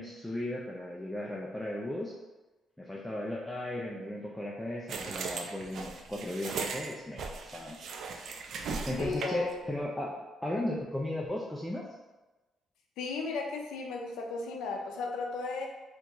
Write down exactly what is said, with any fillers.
subida para llegar a la parada de bus. Me faltaba el aire, me dolía un poco la cabeza, ya voy unos cuatro días después, me cansaban. Entonces, che, pero ah, hablando de comida, ¿vos cocinas? Sí, mira que sí, me gusta cocinar. O sea, trato de